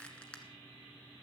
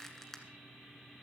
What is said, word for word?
(no speech)